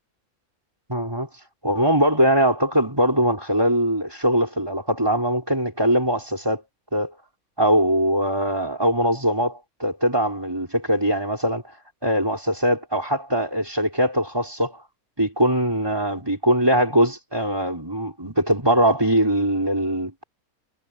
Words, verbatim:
أها. وعموما برضو يعني أعتقد برضو من خلال الشغل في العلاقات العامة ممكن نكلم مؤسسات أو أو منظمات تدعم الفكرة دي، يعني مثلا المؤسسات أو حتى الشركات الخاصة بيكون بيكون لها جزء بتتبرع بيه